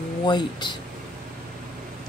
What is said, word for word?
white